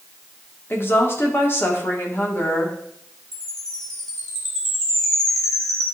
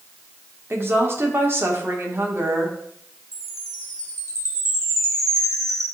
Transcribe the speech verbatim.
exhausted by suffering and hunger,